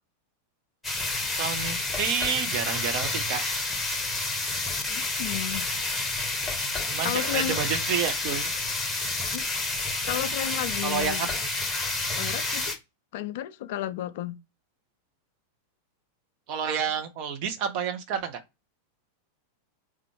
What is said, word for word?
Country jarang-jarang sih kak. Hmm. Masih selain... coba Jeffrey ya cuy. Kalau selain lagu. Kalau yang apa? Kak Gibran suka lagu apa? Kalau yang oldies apa yang sekarang kak?